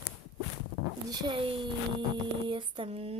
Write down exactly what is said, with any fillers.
Dzisiaj jestem